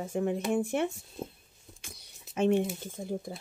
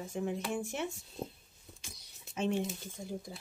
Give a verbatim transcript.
Las emergencias. Ay, miren, aquí salió otra.